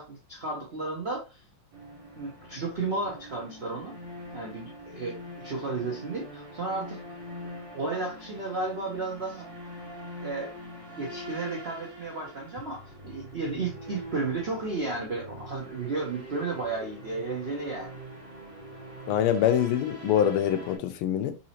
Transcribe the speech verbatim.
çıkardıklarında çocuk filmi olarak çıkarmışlar onu. Yani bir, e, çocuklar izlesin diye. Sonra artık olay akışıyla galiba biraz daha e, yetişkinlere de hitap etmeye başlamış ama yani ilk, ilk bölümü de çok iyi yani. Böyle, biliyorum ilk bölümü de bayağı iyiydi, eğlenceli yani. Aynen, ben izledim bu arada Harry Potter filmini.